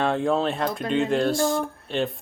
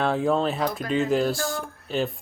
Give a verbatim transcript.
Now you only have okay, to do this if